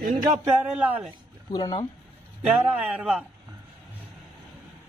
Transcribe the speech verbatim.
इनका प्यारे लाल है। पूरा नाम? प्यारा अहरवा।